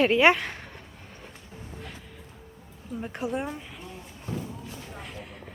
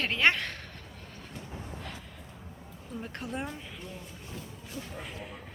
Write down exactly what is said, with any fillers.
İçeriye. Bakalım.